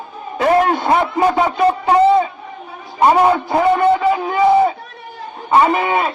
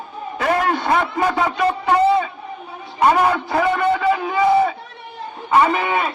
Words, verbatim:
এই সাত মাথা চত্বরে আমার ছেলে মেয়েদের নিয়ে আমি